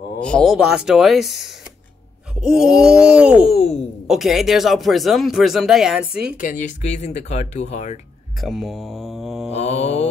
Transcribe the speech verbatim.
Oh. Hollow Blastoise. Ooh. Okay, there's our Prism. Prism Diancie. Can you squeezing the card too hard? Come on. Oh.